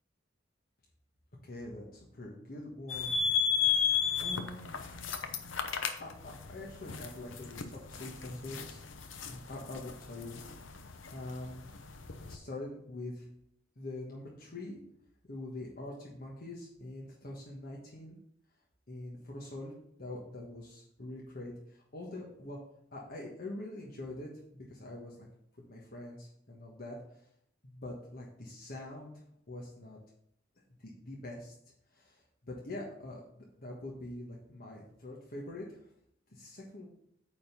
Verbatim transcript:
Okay, that's a pretty good one. Um, I actually have like a few sequences. Other times. Um, started with the number three with the Arctic Monkeys in two thousand nineteen in Forosol. That wa- that was really great. All the well, I I I really enjoyed it because I was like with my friends and all that. But like the sound was not the the best. But yeah, uh, th- that would be like my third favorite. The second